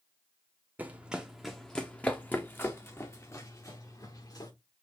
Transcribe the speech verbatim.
(no speech)